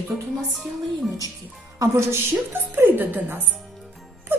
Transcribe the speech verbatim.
Тут у нас ялиночки. А може ще хтось прийде до нас?